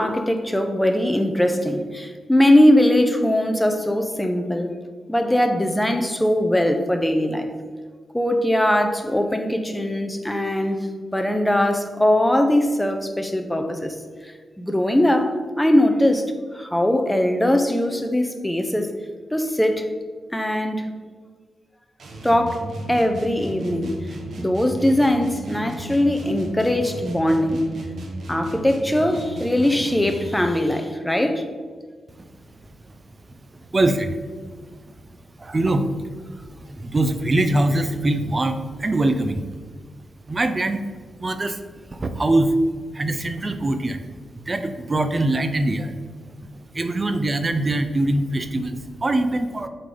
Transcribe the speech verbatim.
Architecture very interesting. Many village homes are so simple, but they are designed so well for daily life. Courtyards, open kitchens, and verandas all these serve special purposes. Growing up, I noticed how elders used these spaces to sit and talk every evening. Those designs naturally encouraged bonding. Architecture really shaped family life, right? Well said. You know, those village houses feel warm and welcoming. My grandmother's house had a central courtyard that brought in light and air. Everyone gathered there during festivals or even for